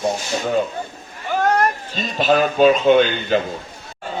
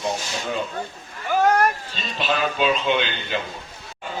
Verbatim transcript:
বংশধৰক কি ভাৰতবৰ্ষ এৰি যাব।